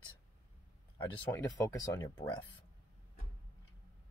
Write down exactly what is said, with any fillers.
I just want you to focus on your breath.